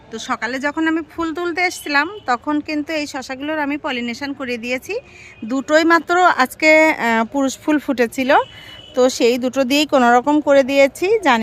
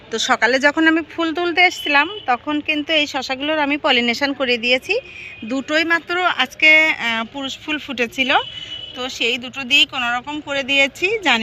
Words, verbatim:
তো সকালে যখন আমি ফুল তুলতে এসেছিলাম তখন কিন্তু এই শশাগুলোর আমি পলিনেশন করে দিয়েছি। দুটোই মাত্র আজকে পুরুষ ফুল ফুটেছিল, তো সেই দুটো দিয়েই কোনো রকম করে দিয়েছি। জানি